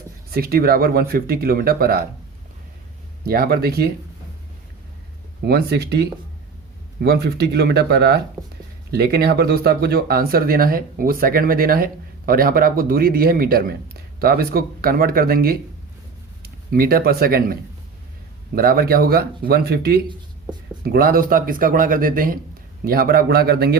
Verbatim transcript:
Sixty बराबर one fifty kilometre per hour. यहाँ पर देखिए one sixty one fifty kilometre per hour, लेकिन यहाँ पर दोस्तों आपको जो आंसर देना है वो सेकंड में देना है और यहाँ पर आपको दूरी दी है मीटर में, तो आप इसको कन्वर्ट कर देंगे मीटर पर सेकंड में। बराबर क्या होगा वन फिफ्टी गुणा दोस्तों आप किसका गुणा कर देते हैं, यहाँ पर आप गुणा कर देंगे